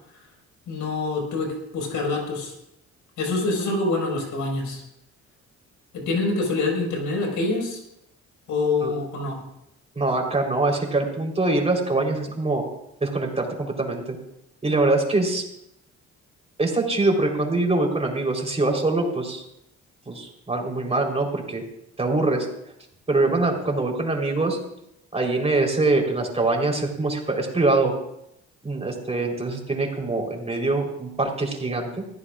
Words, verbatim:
no tuve que buscar datos. Eso es, eso es algo bueno de las cabañas. ¿Tienen casualidad de internet aquellas o, o no? No, acá no, es que acá el punto de ir a las cabañas es como desconectarte completamente. Y la verdad es que es, está chido porque cuando he ido voy con amigos, o sea, si vas solo, pues, pues algo muy mal, ¿no? Porque te aburres. Pero yo cuando, cuando voy con amigos, ahí en ese, en las cabañas es como si fuera, es privado. Mm, Este, entonces tiene como en medio un parque gigante